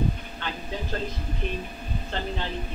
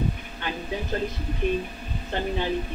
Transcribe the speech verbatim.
and eventually she became terminally